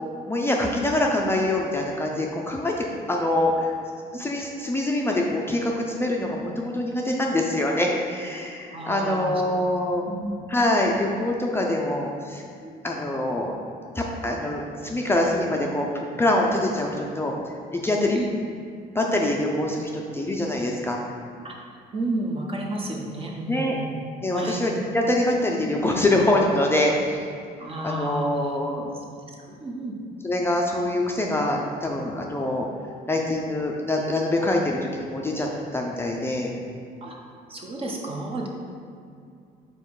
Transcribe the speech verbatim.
もういいや、書きながら考えようみたいな感じで、こう考えて、あの、隅隅々までこう計画詰めるのがもともと苦手なんですよね。あああ、そうなんですね。の、はい、旅行とかでも、あの、たあの、隅から隅までこうププランを立てちゃう人と、行き当たりばったりで旅行する人っているじゃないですか。あ、うん、分かれますよね。うん。ね。で、はい。私は行き当たりばったりで旅行する方なので、あああ、の、そうですか。うんうん。それがそういう癖が多分あの、ライティング、ララノベ書いてる時にも出ちゃったみたいで。あ、そうですか？